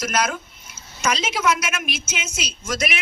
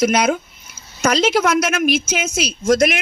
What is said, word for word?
చెప్తున్నారు. తల్లికి వందనం ఇచ్చేసి వదిలే